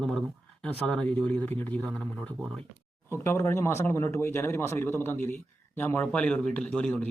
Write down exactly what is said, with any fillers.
മറന്നു. ഞാൻ സാധാരണ രീതി ജോലി ചെയ്ത് പിന്നീട് ജീവിതം അങ്ങനെ മുന്നോട്ട് പോകുന്നു. ഒക്ടോബർ കഴിഞ്ഞ് മാസങ്ങൾ മുന്നോട്ട് പോയി. ജനുവരി മാസം ഇരുപത്തൊമ്പതാം തീയതി ഞാൻ മുഴപ്പാലയിൽ ഒരു വീട്ടിൽ ജോലി ചെയ്തുകൊണ്ടിരിക്കും.